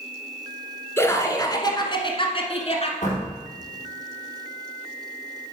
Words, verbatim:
(no speech)